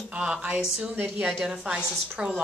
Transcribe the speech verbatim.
Uh, I assume that he identifies as pro-life.